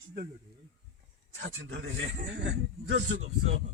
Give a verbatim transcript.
진짜 그래. 사촌 더 되네. 늦을 수가 없어.